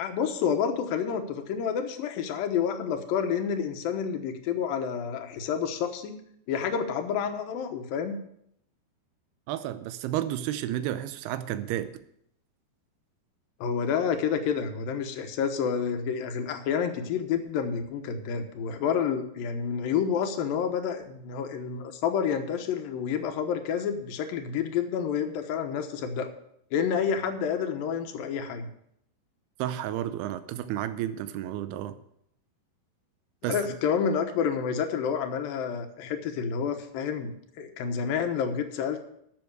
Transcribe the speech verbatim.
بُص، هو برضه خلّينا متّفقين هو ده مش وِحِش عادي، هو واحد الأفكار، لإن الإنسان اللي بيكتبه على حسابه الشخصي هي حاجة بتعبّر عن آرائه، فاهم؟ حصل، بس برضه السوشيال ميديا باحسه ساعات كداب. هو ده كده، كده، هو ده مش إحساس، هو في أغ أحيانًا كتير جدًا بيكون كدّاب، وحوار ال يعني من عيوبه أصلًا إن هو بدأ إن هو الخبر ينتشر ويبقى خبر كاذب بشكل كبير جدًا، ويبدأ فعلًا الناس تصدّقه، لإن أي حد قادر إن هو ينشر أي حاجة. صح برضه، أنا أتفق معاك جدًا في الموضوع ده آه. بس عارف كمان من أكبر المميزات اللي هو عملها حتّة اللي هو فاهم، كان زمان لو جيت سألت